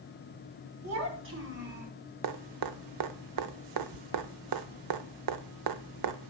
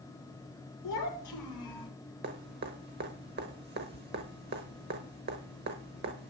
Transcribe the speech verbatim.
Your turn.